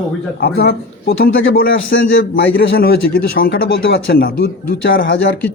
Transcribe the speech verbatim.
আপনারা প্রথম থেকে বলে আসছেন যে মাইগ্রেশন হয়েছে, কিন্তু সংখ্যাটা বলতে পারছেন না, দু দু চার হাজার কি